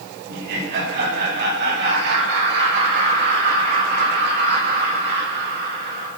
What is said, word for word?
(no speech)